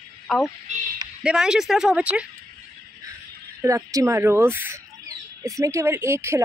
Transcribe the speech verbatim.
आओ देवांश इस तरफ आओ बच्चे। रक्टिमा रोज़, इसमें केवल एक खिला